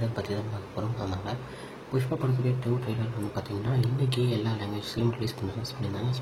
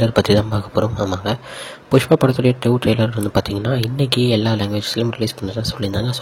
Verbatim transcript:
Trailer பற்றி தான் பார்க்க போகிறோம். ஆமாங்க, புஷ்பா படத்துடைய டூ ட்ரெய்லர் வந்து பார்த்திங்கன்னா இன்றைக்கி எல்லா லாங்குவேஜ்லேயும் ரிலீஸ் பண்ணுறதா சொல்லியிருந்தாங்க.